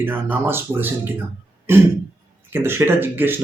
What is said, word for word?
কিনা, নামাজ পড়েছেন কিনা, কিন্তু সেটা জিজ্ঞেস